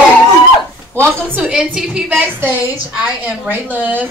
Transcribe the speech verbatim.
Welcome to N T P Backstage. I am Ray Love.